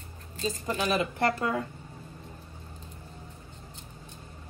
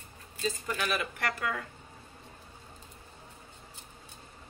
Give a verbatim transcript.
Just putting a little pepper.